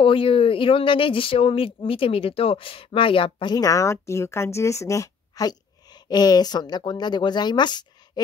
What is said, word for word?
こういういろんなね、事象を 見, 見てみると、まあやっぱりなーっていう感じですね。はい。えー、そんなこんなでございます。